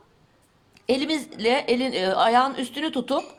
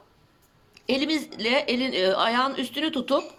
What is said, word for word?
elimizle elin ayağın üstünü tutup